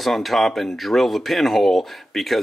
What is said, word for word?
on top and drill the pinhole, because